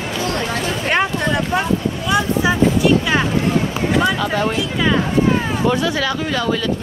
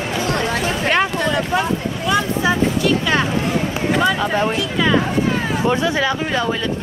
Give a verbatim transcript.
Regarde, t'as pas Bonne Chica. Bonne ah bah oui. Chica. Bon, ça c'est la rue là où elle a tout.